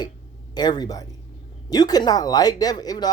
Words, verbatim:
everybody. You could not like Devin, even though